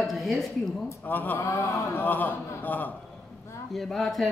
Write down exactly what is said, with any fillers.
जहेज क्यों हो? आहा, आहा, आहा। ये बात है